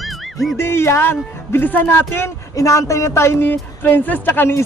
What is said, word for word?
Hindi yan! Bilisan natin! Inaantay na tayo ni Princess tsaka ni